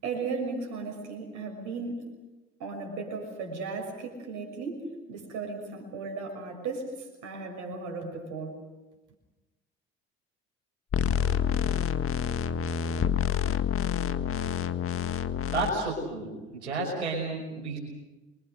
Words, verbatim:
A real mix, honestly. I have been on a bit of a jazz kick lately, discovering some older artists I have never heard of before. That's so cool. Jazz can be